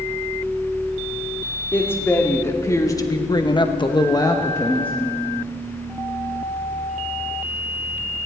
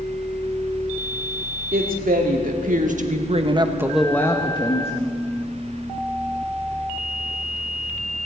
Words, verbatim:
It's Betty that appears to be bringing up the little applicants.